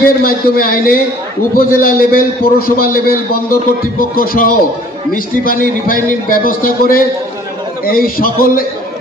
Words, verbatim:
এর মাধ্যমে আইনে উপজেলা লেভেল পৌরসভা লেভেল বন্দর কর্তৃপক্ষ সহ মিষ্টি পানি রিফাইনিং ব্যবস্থা করে এই সকল